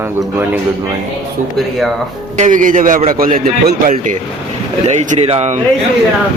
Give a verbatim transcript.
Good morning good morning શુક્રિયા. આવી ગઈ છે આપણા કોલેજની ફૂલ પાર્ટી. જય શ્રી રામ. જય શ્રી રામ.